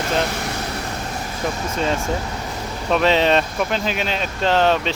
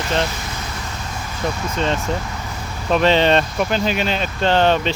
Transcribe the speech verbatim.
সব কিছুই আছে। তবে কোপেনহেগেনে একটা